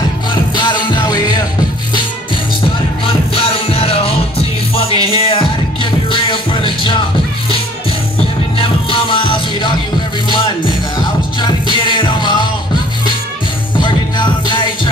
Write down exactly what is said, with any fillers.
Running bottom, now we here. Started running bottom, now the whole team fucking here. I had to keep it real from the jump. Living at my mama's house, we'd argue every month, nigga. I was trying to get it on my own. Working all night.